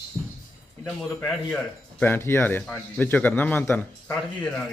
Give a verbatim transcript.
ਇਹਦਾ ਮੁੱਲ ਪੈਂਹਠ ਹਜ਼ਾਰ ਪੈਂਹਠ ਹਜ਼ਾਰ ਆ ਵਿੱਚੋਂ ਕਰਨਾ ਮਾਨਤਨ ਸੱਠ ਜੀ ਦੇ ਦਾਂਗੇ